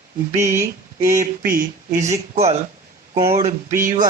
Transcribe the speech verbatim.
B A P is equal कोण B one